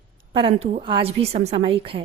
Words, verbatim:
परंतु आज भी समसामयिक है।